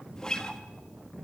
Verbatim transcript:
(no speech)